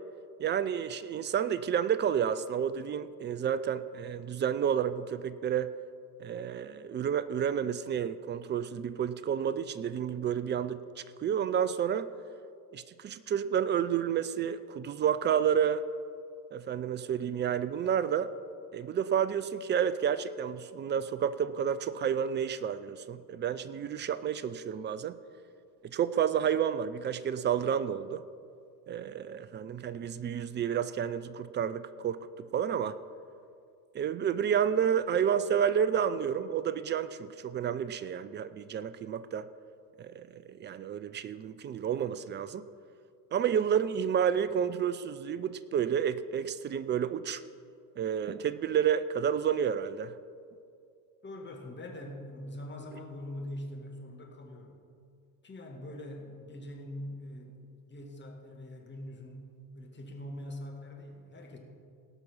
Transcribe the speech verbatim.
Yani insan da ikilemde kalıyor aslında. O dediğin e, zaten e, düzenli olarak bu köpeklere e, üreme, ürememesini kontrolsüz bir politik olmadığı için dediğin gibi böyle bir anda çıkıyor. Ondan sonra işte küçük çocukların öldürülmesi, kuduz vakaları, efendime söyleyeyim yani bunlar da e, bu defa diyorsun ki evet gerçekten bundan sokakta bu kadar çok hayvanın ne iş var diyorsun. E, ben şimdi yürüyüş yapmaya çalışıyorum bazen. E, çok fazla hayvan var. Birkaç kere saldıran da oldu. E, efendim hani biz büyüyüz diye biraz kendimizi kurtardık, korkuttuk falan ama e, öbür yanda hayvanseverleri de anlıyorum. O da bir can çünkü çok önemli bir şey yani bir, bir cana kıymak da e, yani öyle bir şey mümkün değil, olmaması lazım. Ama yılların ihmali, kontrolsüzlüğü bu tip böyle ek, ekstrem böyle uç e, tedbirlere kadar uzanıyor herhalde. Doğru diyorsun. Ben de zaman zaman yolumu değiştirmek zorunda kalıyorum. Ki yani böyle gecenin e, geç saatleri veya gündüzün böyle tekin olmayan saatler değil. Herkes